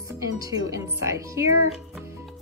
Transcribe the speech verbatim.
into inside here.